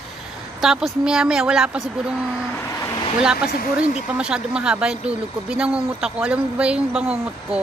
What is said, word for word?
Tapos maya maya, wala pa sigurong, wala pa siguro, hindi pa masyado mahaba yung tulog ko. Binangungot ako. Alam mo ba yung bangungot ko?